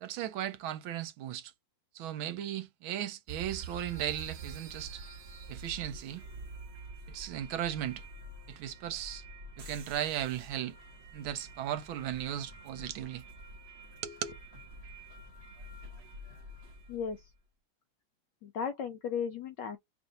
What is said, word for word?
That's a quite confidence boost. So maybe A I's, A I's role in daily life isn't just efficiency, it's encouragement. It whispers, you can try, I will help. That's powerful when used positively. Yes, that encouragement act